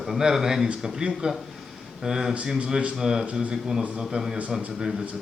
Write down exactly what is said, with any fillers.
Нейрогенівська плівка, всім звична, через яку у нас затемнення сонця дивляться.